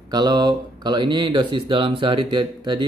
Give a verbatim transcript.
Kalau kalau ini dosis dalam sehari tadi